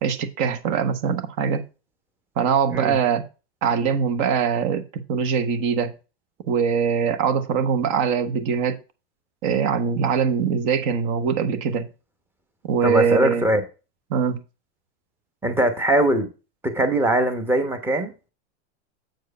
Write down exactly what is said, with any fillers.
عيشة الكهف بقى مثلا أو حاجة. فأنا أقعد مم. بقى أعلمهم بقى تكنولوجيا جديدة، وأقعد أفرجهم بقى على فيديوهات آه، عن العالم إزاي كان موجود قبل كده. و طب أسألك سؤال، آه. انت هتحاول تخلي العالم زي ما كان